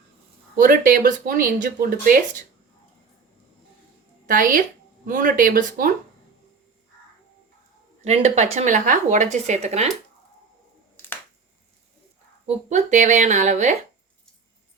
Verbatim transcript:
ஒரு table spoon இஞ்சி பூண்டு பேஸ்ட், தயிர் மூணு டேபிள் ஸ்பூன், ரெண்டு பச்சை மிளகாய் உடைச்சி சேர்த்துக்கிறேன், உப்பு தேவையான அளவு,